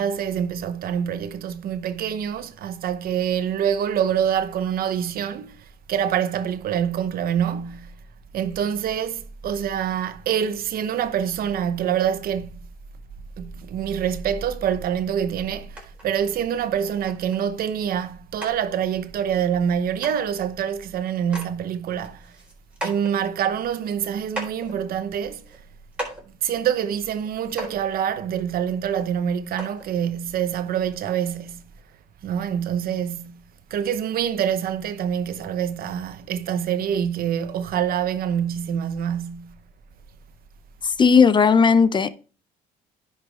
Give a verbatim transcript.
empezó a actuar en proyectos muy pequeños hasta que luego logró dar con una audición que era para esta película del Cónclave, ¿no? Entonces, o sea, él siendo una persona que la verdad es que mis respetos por el talento que tiene, pero él siendo una persona que no tenía toda la trayectoria de la mayoría de los actores que salen en esa película y marcar unos mensajes muy importantes, siento que dice mucho que hablar del talento latinoamericano que se desaprovecha a veces, ¿no? Entonces, creo que es muy interesante también que salga esta, esta serie y que ojalá vengan muchísimas más. Sí, realmente.